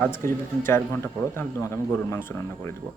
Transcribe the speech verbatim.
আজকে যদি তুমি চার ঘন্টা পড়ো তাহলে তোমাকে আমি গরুর মাংস রান্না করে দেবো।